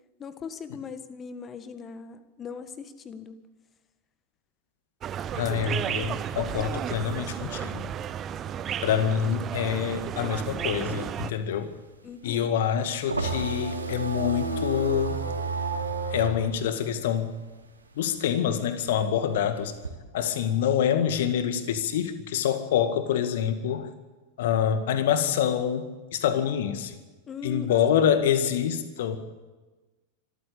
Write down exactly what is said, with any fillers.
Não consigo mais me imaginar não assistindo. Cara, eu concordo plenamente contigo. Pra mim é a mesma coisa, entendeu? E eu acho que é muito realmente dessa questão dos temas, né, que são abordados. Assim, não é um gênero específico que só foca, por exemplo, a animação estadunidense. Hum, Embora existam